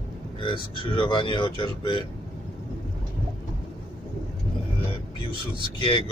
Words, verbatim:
skrzyżowanie chociażby Piłsudskiego